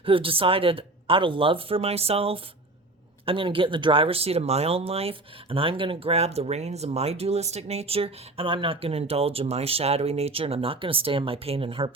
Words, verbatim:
who have decided out of love for myself, I'm going to get in the driver's seat of my own life, and I'm going to grab the reins of my dualistic nature, and I'm not going to indulge in my shadowy nature, and I'm not going to stay in my pain and